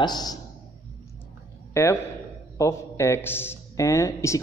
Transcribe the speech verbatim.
as f of x and is equal